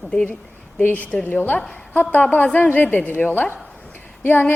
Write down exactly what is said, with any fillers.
de değiştiriliyorlar. Hatta bazen reddediliyorlar. Yani